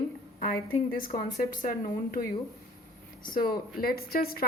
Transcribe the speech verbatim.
I think these concepts are known to you. So let's just try